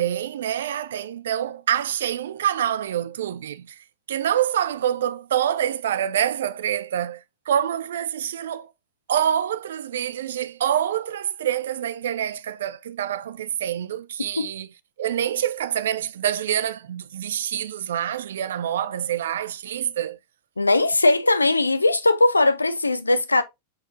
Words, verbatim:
Bem, né, até então, achei um canal no YouTube que não só me contou toda a história dessa treta, como eu fui assistindo outros vídeos de outras tretas na internet que ta que estava acontecendo, que eu nem tinha ficado sabendo, tipo, da Juliana do Vestidos lá, Juliana Moda, sei lá, estilista. Nem sei também, ninguém viu, estou por fora, eu preciso desse ca